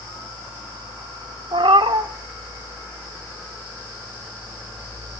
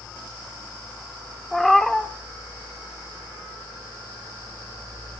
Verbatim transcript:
(no speech)